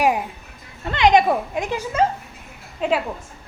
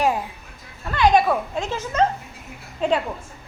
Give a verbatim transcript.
হ্যাঁ আমার এই দেখো এদিকে এসে তো এই দেখো